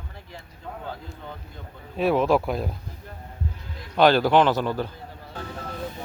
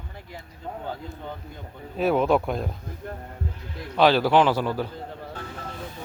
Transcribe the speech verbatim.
ਇਹ ਬਹੁਤ ਔਖਾ ਯਾਰ। ਆ ਜਾਓ ਦਿਖਾਉਣਾ ਤੁਹਾਨੂੰ ਉੱਧਰ।